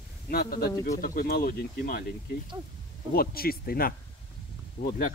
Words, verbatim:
На, тогда тебе вот такой молоденький, маленький. Вот, чистый, на. Вот, для